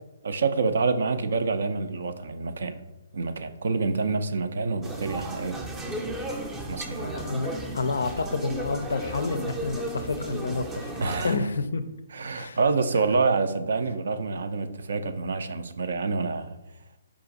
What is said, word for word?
لو الشكل بيتعارض معاك يبقى ارجع دايما للوطن، المكان المكان كله بينتمي لنفس المكان، وبالتالي انا اعتقد ان هو تحمل عشان ما تاخدش الامور. خلاص. بس والله صدقني بالرغم من عدم الاتفاق كانت مناقشة مثمرة يعني، وأنا